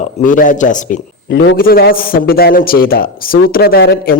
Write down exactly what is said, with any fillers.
Meera Jasmine. Lohithadas സംവിധാനം ചെയ്ത സൂത്രധാരൻ